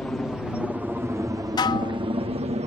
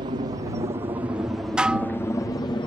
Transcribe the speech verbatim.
(no speech)